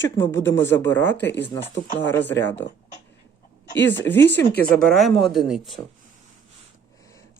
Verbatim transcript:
Ми будемо забирати із наступного розряду. Із вісімки забираємо одиницю.